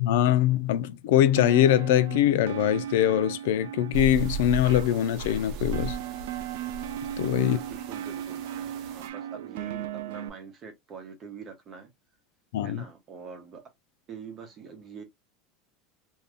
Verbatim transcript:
हाँ, अब कोई चाहिए रहता है कि एडवाइस दे और उस पे, क्योंकि सुनने वाला भी होना चाहिए ना कोई, बस। तो वही। बिल्कुल, बिल्कुल। हाँ, बस अब यही अपना माइंडसेट पॉजिटिव ही रखना है, है हाँ। ना? और ब यही बस अब ये